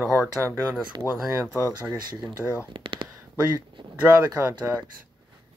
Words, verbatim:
A hard time doing this with one hand, folks, I guess you can tell. But you dry the contacts.